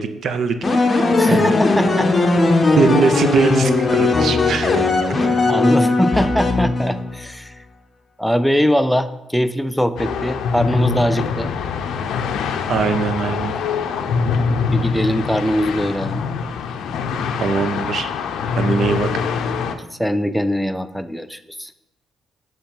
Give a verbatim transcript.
Dikkallik. Nesi değilsin kardeşim. Anladım. Abi eyvallah. Keyifli bir sohbetti. Karnımız da acıktı. Aynen aynen. Bir gidelim karnımızı doyuralım. Tamamdır. Kendine iyi bak. Sen de kendine iyi bak. Hadi görüşürüz.